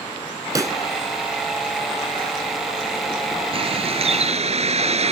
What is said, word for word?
(no speech)